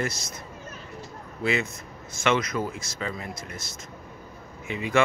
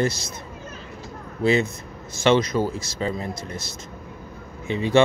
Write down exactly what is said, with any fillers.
with social experimentalist. Here we go.